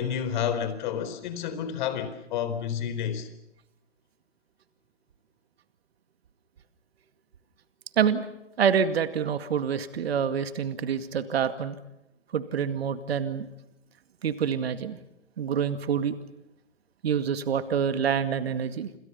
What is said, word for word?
when you have leftovers. It's a good habit for busy days. I mean, I read that you know food waste uh, waste increase the carbon footprint more than people imagine. Growing food uses water, land, and energy.